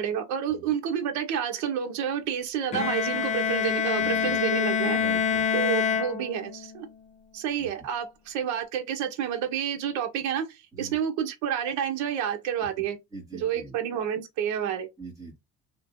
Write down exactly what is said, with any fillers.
पड़ेगा और उ उनको भी पता है कि आजकल लोग जो है वो टेस्ट से ज़्यादा हाइजीन को प्रेफर देने अ, प्रेफ़रेंस देने लग गए हैं। तो वो भी है। स सही है, आपसे बात करके सच में मतलब ये जो टॉपिक है ना, जी, इसने वो कुछ पुराने टाइम जो है याद करवा दिए, जी, जी, जो एक जी। फ़नी मोमेंट्स थे हमारे। जी, जी।